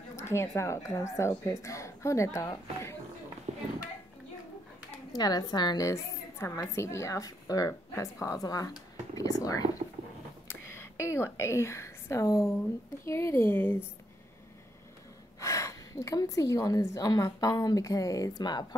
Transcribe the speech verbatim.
Can't talk because I'm so pissed. Hold that thought. Gotta turn this, turn my T V off, or press pause on my P S four. Anyway, so here it is. I'm coming to you on this on my phone because my